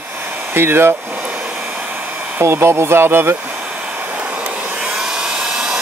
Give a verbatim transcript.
heat it up, pull the bubbles out of it.